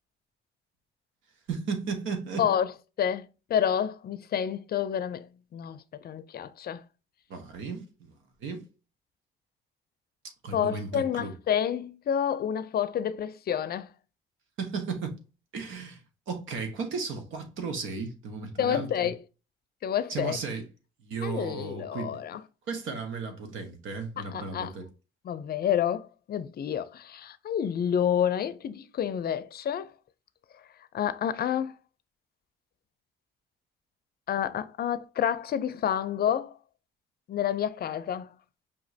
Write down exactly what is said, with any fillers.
Forse, però mi sento veramente... No, aspetta, non mi piace. Vai, vai. Coinvolgimento Forse, ma incluso. sento una forte depressione. Ok, quanti sono? quattro o sei? Devo mettere Siamo a altri? sei. Siamo a Siamo a sei. sei. Io quindi... Allora. Questa era bella potente, eh? Ah, Era ah, bella ah. potente. Ma vero? Mio Dio. Allora, io ti dico invece... ah, ah, ah, ah, ah, ah, tracce di fango nella mia casa.